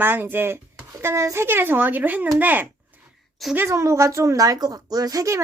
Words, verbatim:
만 이제 일단은 세 개를 정하기로 했는데 두 개 정도가 좀 나을 것 같고요. 세 개면